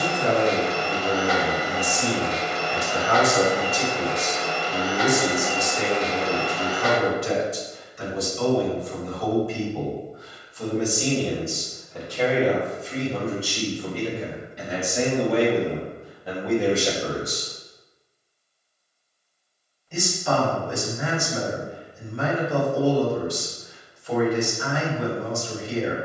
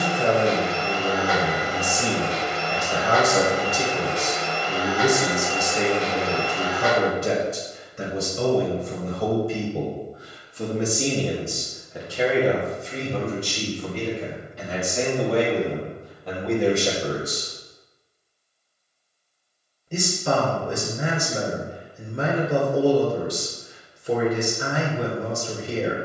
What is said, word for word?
Storytelling and learning can be seen as the house of Antiphilus, where Ulysses was staying alone to recover a debt that was owing from the whole people, for the Messenians had carried off three hundred sheep from Ithaca, and had sailed away with them and with their shepherds. This vow is manslaughter, and mine above all others, for it is I who am master here.